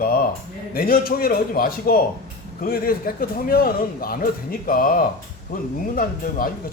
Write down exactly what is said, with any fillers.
내년 총회를 하지 마시고 그거에 대해서 깨끗하면은 안 해도 되니까 그건 의문한 점 아닙니까?